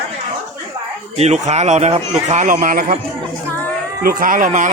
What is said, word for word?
นี่ลูกค้าเรานะครับลูกค้าเรามาแล้วครับลูกค้าเรามา